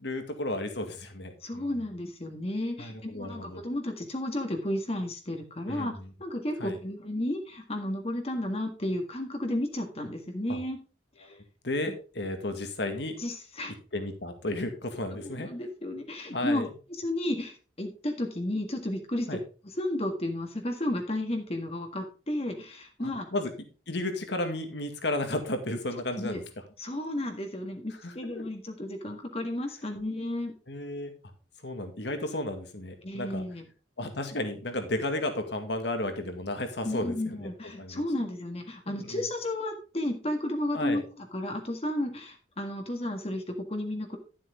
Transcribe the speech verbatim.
るところはありそうですよね。うそうなんん。ですよね。で、なるほどこうなんか子なるほど。供たち頂上で V サインしてるから、うんうん。なんか結構気はい。軽に、あの、登れたんだなっていう感覚で見ちゃったんですよあ、ね。で、えっと実際に実際行ってみたということなんそうなんですね。ですよね。でもはい。最初に行った時にちょっとびっくりして、はい。登山道っていうのは探すのが大変っていうのが分かって、あ、まあまず、い入り口からみ見つからなかったっていうそんな感じなんですか？そうなんですよね。見つけるのにちょっと時間かかりましたね。へえ、あ、そうなん意外とそうなんですね。えなんか、え。あ、確かになんかデカデカと看板があるわけでもなさうそうですよね、ん、登山そう口。なんですよね。あの、駐車場がうん。あっていっぱい車が止まってはい。たから、あ、登山あの、登山する人ここにみんなこ